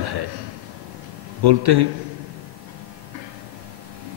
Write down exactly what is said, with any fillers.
है। बोलते हैं